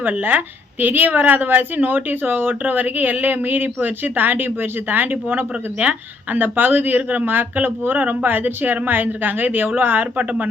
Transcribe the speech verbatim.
வரல, தெரிய வராத வாசி நோட்டீஸ் ஒட்டுற வரைக்கும் எல்லையை மீறி போயிடுச்சு, தாண்டியும் போயிடுச்சு. தாண்டி போன பிறகு தான் அந்த பகுதி இருக்கிற மக்களை பூரா ரொம்ப அதிர்ச்சிகரமாக ஆயிருந்திருக்காங்க. இது எவ்வளோ ஆர்ப்பாட்டம் பண்ண